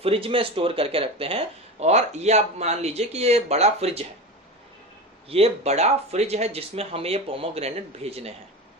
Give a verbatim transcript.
Fridge में store करके रखते हैं। और ये आप मान लीजिए कि ये बड़ा फ्रिज है, ये बड़ा फ्रिज है जिसमें हमें ये पोमोग्रेनेट भेजने हैं।